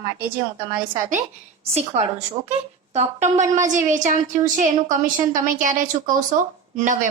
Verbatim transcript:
માટે જે હું તમારી સાથે શીખવાડું છું. ઓકે, તો ઓક્ટોબરમાં જે વેચાણ થયું છે એનું કમિશન તમે ક્યારે ચૂકવશો? નવેમ્બર